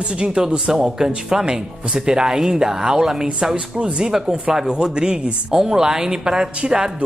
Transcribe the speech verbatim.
curso de introdução ao cante flamenco. Você terá ainda a aula mensal exclusiva com Flávio Rodrigues online para tirar dúvidas.